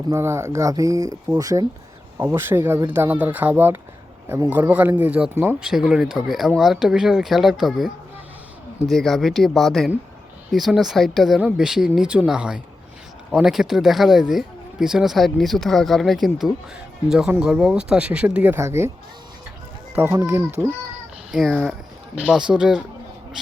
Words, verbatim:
আপনারা গাভী পোষেন অবশ্যই গাভীর দানাদার খাবার এবং গর্ভকালীন যে যত্ন সেগুলো নিতে হবে। এবং আরেকটা বিষয় খেয়াল রাখতে হবে যে গাভীটি বাঁধেন পিছনের সাইডটা যেন বেশি নিচু না হয়। অনেক ক্ষেত্রে দেখা যায় যে পিছনের সাইড নিচু থাকার কারণে কিন্তু যখন গর্ভাবস্থা শেষের দিকে থাকে তখন কিন্তু বাছুরের